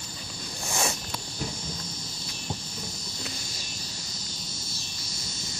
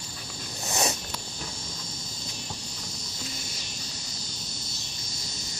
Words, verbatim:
(no speech)